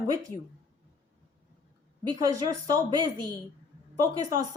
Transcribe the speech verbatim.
with you because you're so busy focused on